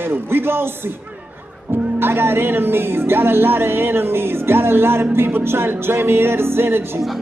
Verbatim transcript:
And we gon' see. I got enemies, got a lot of enemies, got a lot of people trying to drain me of this energy.